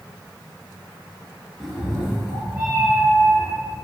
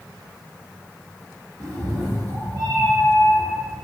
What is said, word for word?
(no speech)